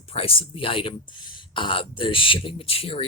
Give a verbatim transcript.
price of the item. Uh, the shipping material